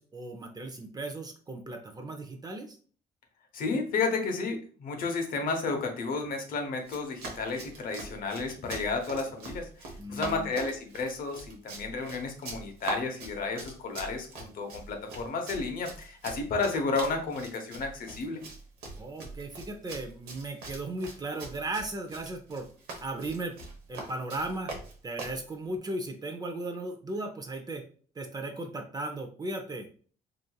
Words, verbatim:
o materiales impresos con plataformas digitales? Sí, fíjate que sí, muchos sistemas educativos mezclan métodos digitales y tradicionales para llegar a todas las familias. Usan Mm, materiales impresos y también reuniones comunitarias y radios escolares junto con plataformas en línea, así para asegurar una comunicación accesible. ok, fíjate, me quedó muy claro. Gracias, gracias por abrirme el, el panorama. Te agradezco mucho y si tengo alguna nu- duda, pues ahí te, te estaré contactando. Cuídate.